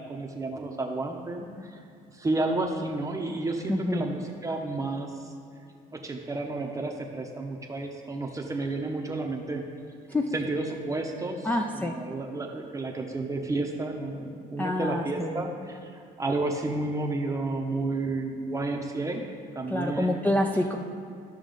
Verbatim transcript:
¿cómo se llama? Los aguanten. Sí, algo así, ¿no? Y yo siento que la música más ochentera, noventera se presta mucho a esto. No sé, se me viene mucho a la mente Sentidos Opuestos. Ah, sí. La, la, la canción de Fiesta, Únete ah, a la Fiesta. Sí. Algo así muy movido, muy Y M C A también. Claro, como clásico.